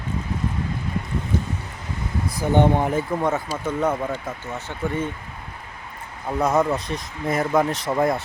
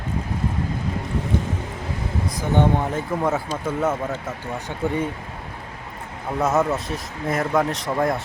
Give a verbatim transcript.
আসসালামু আলাইকুম ওয়া রাহমাতুল্লাহি ওয়া বারাকাতুহু। আশা করি আল্লাহর অশেষ মেহেরবানি সবাই